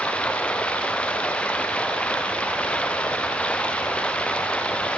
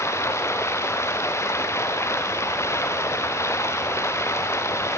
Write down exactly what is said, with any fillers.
(no speech)